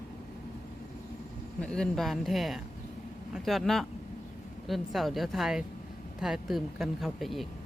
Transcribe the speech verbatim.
มาอื่นบานแท้เอาจอดเนาะอื่นเสาร์เดี๋ยวทายทายตื่มกันเข้าไปอีก